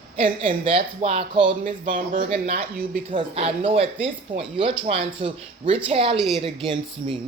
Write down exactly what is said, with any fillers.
And and that's why I called Miz Von Bergen, not you, because okay. I know at this point you're trying to retaliate against me.